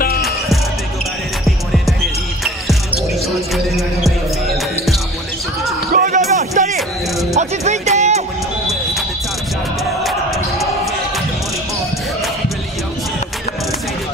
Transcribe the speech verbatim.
I think about it every morning, night and evening. Booty shorts feeling like I'm making feelings. I wanna shit with you. Go, go, go, study. Watch his feet there.